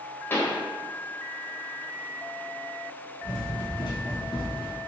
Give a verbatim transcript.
(no speech)